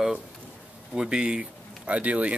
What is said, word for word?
would be ideally